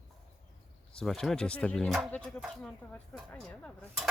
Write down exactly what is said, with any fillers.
Zobaczymy, czy jest stabilnie. Nie mam do czego przymontować. A nie, dobra.